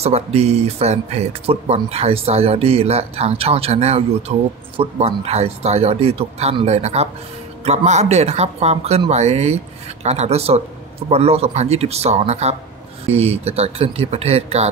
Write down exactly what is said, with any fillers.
สวัสดีแฟนเพจฟุตบอลไทยสไตล์ยอร์ดี้และทางช่อง Channel ยูทูบ ฟุตบอลไทยสไตล์ยอร์ดี้ทุกท่านเลยนะครับกลับมาอัปเดตนะครับความเคลื่อนไหวการถ่ายทอดสดฟุตบอลโลก สองพันยี่สิบสอง นะครับที่จะจัดขึ้นที่ประเทศกา